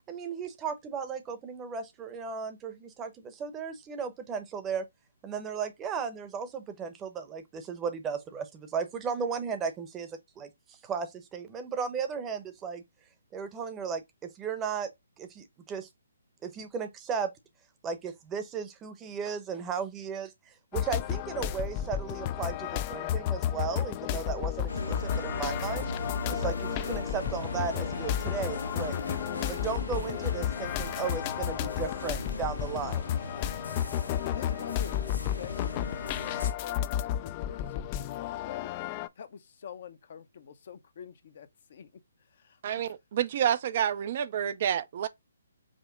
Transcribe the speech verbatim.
I mean, he's talked about, like, opening a restaurant or he's talked about so there's, you know, potential there. And then they're like, "Yeah, and there's also potential that, like, this is what he does the rest of his life," which on the one hand I can see as a, like, classist statement, but on the other hand, it's like, they were telling her, like, "If you're not if you just if you can accept, like, if this is who he is and how he is," which I think in a way subtly applied to the drinking as well, even though that wasn't explicit, but in my mind, it's like, if you can accept all that as he is today, great. But don't go into this thinking, "Oh, it's gonna be different down the line." That was so uncomfortable, so cringy, that scene. I mean, but you also gotta remember that